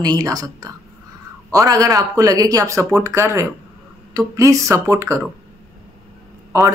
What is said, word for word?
नहीं ला सकता। और अगर आपको लगे कि आप सपोर्ट कर रहे हो तो प्लीज सपोर्ट करो। और